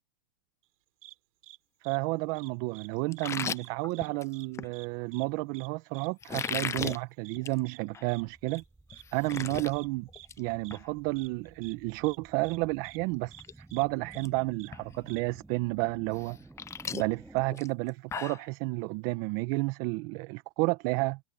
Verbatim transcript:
فهو ده بقى الموضوع، لو انت متعود على ال- المضرب اللي هو السرعات هتلاقي الدنيا معاك لذيذة، مش هيبقى فيها مشكلة. انا من النوع اللي هو م- يعني بفضل ال- الشوط في اغلب الاحيان، بس في بعض الاحيان بعمل الحركات اللي هي سبين بقى، اللي هو بلفها كده، بلف الكورة بحيث ان اللي قدامي لما يجي يلمس ال- الكورة تلاقيها